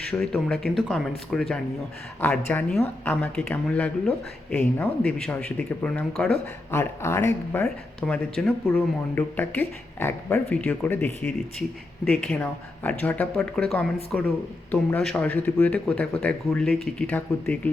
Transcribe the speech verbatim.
অবশ্যই তোমরা কিন্তু কমেন্টস করে জানিও, আর জানিও আমাকে কেমন লাগলো। এই নাও দেবী সরস্বতীকে প্রণাম করো, আর আর একবার তোমাদের জন্য পুরো মণ্ডপটাকে একবার ভিডিও করে দেখিয়ে দিচ্ছি, দেখে নাও। আর ঝটাপট করে কমেন্টস করো তোমরাও সরস্বতী পুজোতে কোথায় কোথায় ঘুরলে, কী কী ঠাকুর দেখলে।